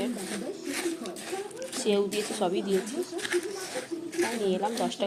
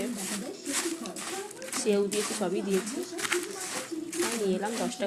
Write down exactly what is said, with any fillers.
সেও দিয়েছে, সবই দিয়েছে, তাই নিয়ে এলাম দশ টাকা